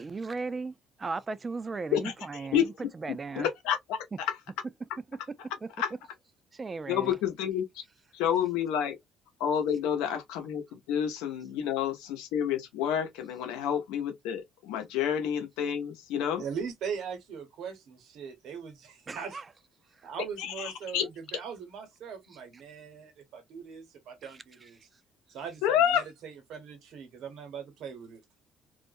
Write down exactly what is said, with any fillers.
You ready? Oh, I thought you was ready. You playing. You put your back down. She ain't ready. No, because they were showing me like, oh, they know that I've come here to do some, you know, some serious work, and they want to help me with the my journey and things, you know. At least they asked you a question. Shit, they was. I, I was more so. I was with myself. I'm like, man, if I do this, if I don't do this, so I just had to meditate in front of the tree because I'm not about to play with it.